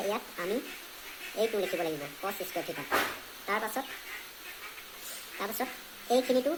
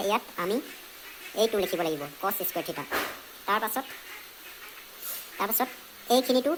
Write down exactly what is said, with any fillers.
ইয়াত আমি এইটো লিখিব লাগিব cos স্কয়াৰ থিটা তাৰপাছত তাৰপাছত এইখিনিটো